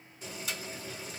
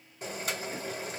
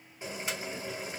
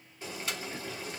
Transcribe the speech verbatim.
(no speech)